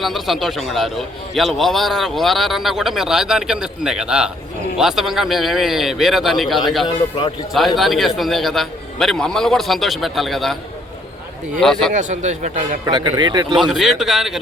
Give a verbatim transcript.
అందరూ సంతోషంగా ఉన్నారు. ఇవాళ ఓఆర్ఆర్ ఓఆర్ఆర్ అన్నా కూడా మేము రాజధాని కింద ఇస్తుందే కదా, వాస్తవంగా మేమేమి వేరే దాన్ని కాదు, రాజధానికి ఇస్తుందే కదా, మరి మమ్మల్ని కూడా సంతోష పెట్టాలి కదా. రేటు కానీ